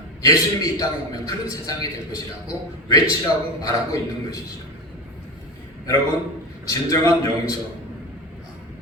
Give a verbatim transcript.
예수님이 이 땅에 오면 그런 세상이 될 것이라고 외치라고 말하고 있는 것이죠. 여러분, 진정한 용서,